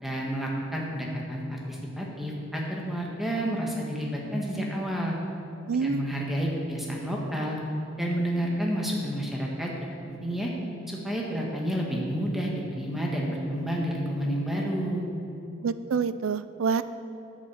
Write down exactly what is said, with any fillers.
dan melakukan pendekatan partisipatif agar warga merasa dilibatkan sejak awal. Dengan Hmm, menghargai kebiasaan lokal dan mendengarkan masukan masyarakat juga penting ya, supaya gerakannya lebih mudah diterima dan berkembang di lingkungan yang baru. betul itu. Wah,